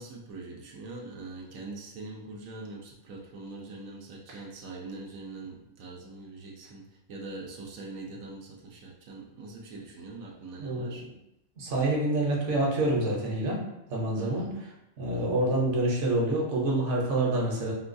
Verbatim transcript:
Nasıl bir proje düşünüyor? Ee, kendisi senin kuracağın yoksa platformlar üzerinden mi satacaksın, sahibinden üzerinden tarzı mı yürüyeceksin ya da sosyal medyadan mı satış yapacaksın? Nasıl bir şey düşünüyorsun? Aklında ne Hmm. var? Sahibinden Letgo'ya atıyorum zaten ilan zaman zaman. Ee, oradan dönüşler oluyor. Google haritalarda mesela